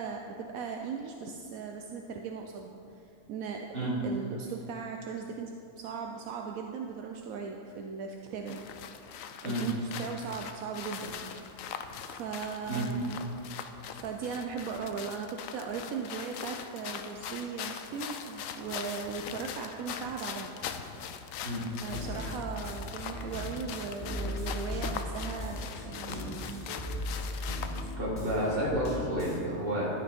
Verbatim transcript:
بتبقى انجلش بس بس مترجمه قصادها، ان مم. الاسلوب بتاع تشارلز ديكنز صعب صعب جدا بطريقه مش طبيعيه في ال- في الكتابه. مم. الانجلش بتاعه صعب صعب جدا. ف مم. فدي انا بحب اقراها برضه. انا كنت قريت الروايه بتاعت جوسي واتفرجت على الفيلم بتاعها بعدها. مم. بصراحه فيلم حلو قوي والروايه نفسها. طب هسألك برضه سؤال، هو